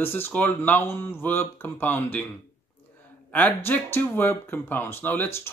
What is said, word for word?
This is called noun verb compounding. Adjective verb compounds. Now let's talk